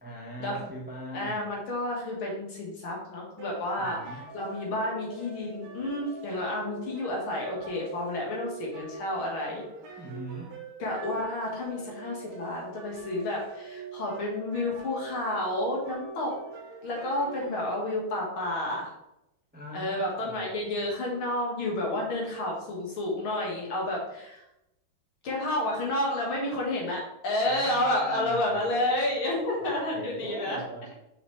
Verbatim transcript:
อ่าแล้วซื้อบ้าอ่านมันก็คือเป็นสินทรัพย์เนาะแบบว่าอืมเรามีบ้านมีที่ดินอืมอย่างเราเอามีที่อยู่อาศัยโอเคพอแล้วไม่ต้องเสียเงินเช่าอะไรอืมกะว่าถ้ามีสักห้าสิบล้านจะไปซื้อแบบขอเป็นวิวภูเขาน้ำตกแล้วก็เป็นแบบว่าวิวป่าป่าอ่เออแบบต้นาไม้เยอะๆข้างนอกอยู่แบบว่าเดินเขาสูงๆหน่อยเอาแบบแก้ผ้าออกมาข้างนอกแล้วไม่มีคนเห็นอะเออเอาแบบเอาแบบนั้นเลย โอ้ ดูโหดีนะ